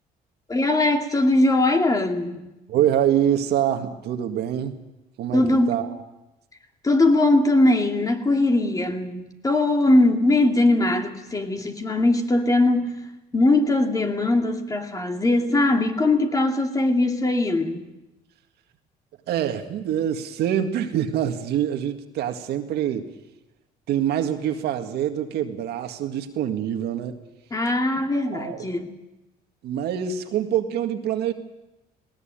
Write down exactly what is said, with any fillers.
Oi, Alex, tudo jóia? Oi, Raíssa, tudo bem? Como é que Tudo, tá? tudo bom também, na correria. Tô meio desanimado com o serviço. Ultimamente tô tendo muitas demandas para fazer, sabe? Como que tá o seu serviço aí? É, é sempre a gente a gente tá sempre tem mais o que fazer do que braço disponível, né? Ah, verdade. Mas com um pouquinho de plane-